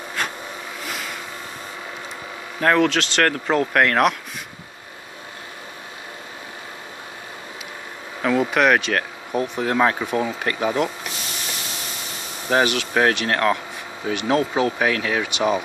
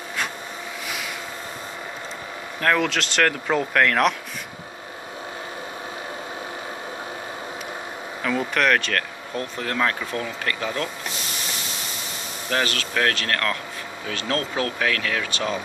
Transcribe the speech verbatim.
Now we'll just turn the propane off and we'll purge it. Hopefully the microphone will pick that up. There's us purging it off. There is no propane here at all.